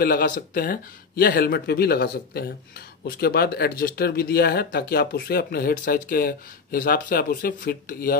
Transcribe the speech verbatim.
पे लगा सकते हैं या हेलमेट पे भी लगा सकते हैं। उसके बाद एडजस्टर भी दिया है ताकि आप उसे अपने हेड साइज के हिसाब से आप उसे फिट या